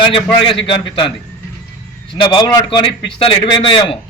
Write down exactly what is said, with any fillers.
అని చెప్పడానికి సిగ్గు అనిపిస్తుంది. చిన్న బాబును పట్టుకొని పిచ్చితాలు ఎటుపోయిందో ఏమో.